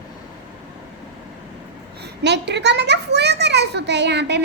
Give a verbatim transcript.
Nectar का मतलब फूल का रस होता है यहाँ पे।